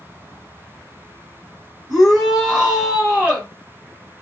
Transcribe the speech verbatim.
(no speech)